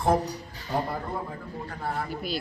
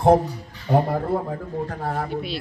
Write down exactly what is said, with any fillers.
คมออกมาร่วมอนุโมทนาบุญ